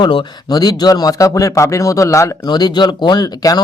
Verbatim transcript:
হলো নদীর জল মস্কা ফুলের পাপড়ির মতো লাল। নদীর জল কোন কেন